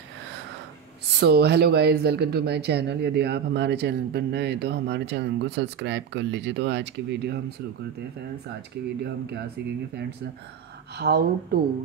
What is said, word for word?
So hello guys, welcome to my channel. यदि आप हमारे चैनल पर नए हैं तो हमारे चैनल को सब्सक्राइब कर लीजिए। तो आज की वीडियो हम शुरू करते हैं फ्रेंड्स। आज की वीडियो हम क्या सीखेंगे फ्रेंड्स, हाउ टू